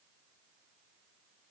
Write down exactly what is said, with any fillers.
(no speech)